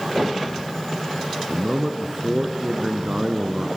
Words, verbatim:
The moment before he had been dying on